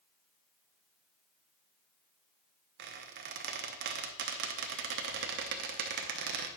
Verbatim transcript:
(no speech)